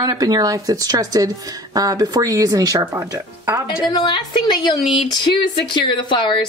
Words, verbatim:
up in your life that's trusted uh, before you use any sharp object. object. And then the last thing that you'll need to secure the flowers